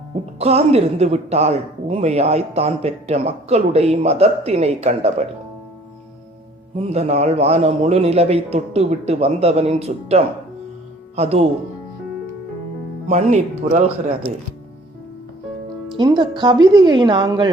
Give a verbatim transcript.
உட்கார்ந்திருந்து விட்டாள் ஊமையாய் தான் பெற்ற மக்களுடைய மதத்தினை கண்டபடி. முந்த நாள் வான முழு நிலவை தொட்டு விட்டு வந்தவனின் சுற்றம் அதோ மண்ணில் புரள்கிறது. இந்த கவிதையை நாங்கள்